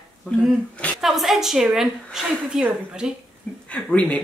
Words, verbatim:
Well done. Mm. That was Ed Sheeran, Shape of You, everybody. Remix.